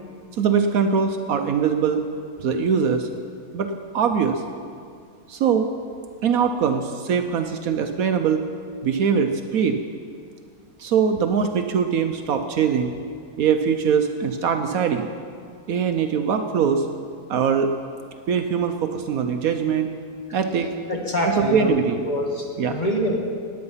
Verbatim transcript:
So the best controls are invisible to the users but obvious. So, in outcomes, safe, consistent, explainable behavior at speed. So, the most mature teams stop chasing A I features and start deciding A I native workflows are where humans focusing on engagement, ethics, and so Exactly, creativity. because Yeah. really